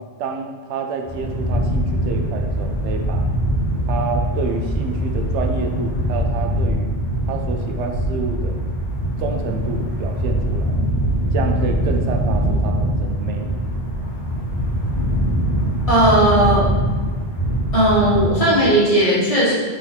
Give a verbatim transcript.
当他在接触他兴趣这一块的时候，可以把他对于兴趣的专业度，还有他对于他所喜欢事物的忠诚度表现出来，这样可以更散发出他本身的魅力。呃，嗯，我算可以理解，确实。